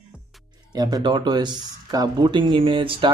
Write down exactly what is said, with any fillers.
यहाँ पे dot OS का बूटिंग इमेज,